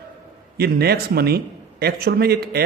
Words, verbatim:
ये next money actual में एक